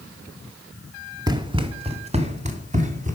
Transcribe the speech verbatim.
(no speech)